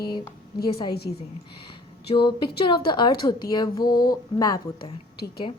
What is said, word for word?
ये सारी चीज़ें हैं। जो पिक्चर ऑफ द अर्थ होती है वो मैप होता है, ठीक है।